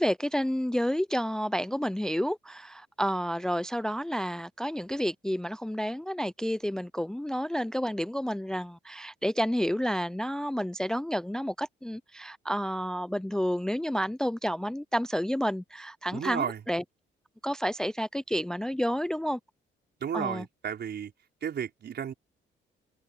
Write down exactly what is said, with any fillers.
về cái ranh giới cho bạn của mình hiểu. Ờ, rồi sau đó là có những cái việc gì mà nó không đáng á này kia thì mình cũng nói lên cái quan điểm của mình rằng để cho anh hiểu là nó mình sẽ đón nhận nó một cách, ừm, ờ, bình thường nếu như mà ảnh tôn trọng, ảnh tâm sự với mình thẳng Đúng thắn rồi. để có phải xảy ra cái chuyện mà nói dối, đúng hông? Đúng Ờ. rồi, tại vì cái việc gì ranh